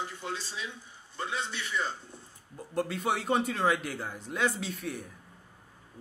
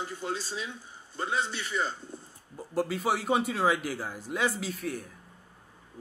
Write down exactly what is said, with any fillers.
Thank you for listening, but let's be fair. But, but before we continue right there, guys, let's be fair.